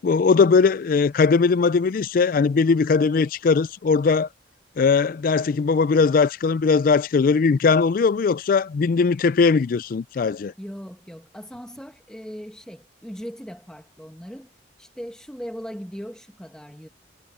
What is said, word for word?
O, o da böyle e, kademeli mademeli ise hani belli bir kademeye çıkarız. Orada e, derse ki baba biraz daha çıkalım, biraz daha çıkarız. Öyle bir imkanı oluyor mu? Yoksa bindin mi tepeye mi gidiyorsun sadece? Yok yok. Asansör e, şey ücreti de farklı onların. İşte şu level'a gidiyor şu kadar yıl.